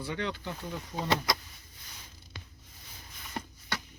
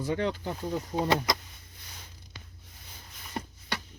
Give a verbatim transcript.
Зарядка телефону.